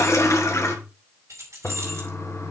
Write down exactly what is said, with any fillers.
(no speech)